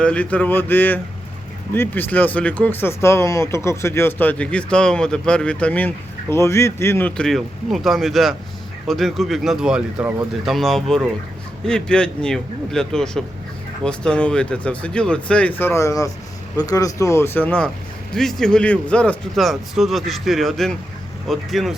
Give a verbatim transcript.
літр води. І після солікокса ставимо тококсодіостатик і ставимо тепер вітамін Ловіт і Нутріл. Ну, там йде один кубик на два літра води, там наоборот. І п'ять днів для того, щоб встановити це все діло. Цей сарай у нас використовувався на двісті голів, зараз тут сто двадцять чотири, один откинувся.